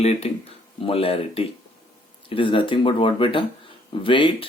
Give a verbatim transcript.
calculating molarity. It is nothing but what beta? Weight